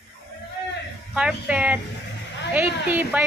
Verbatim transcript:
Carpet, eighty by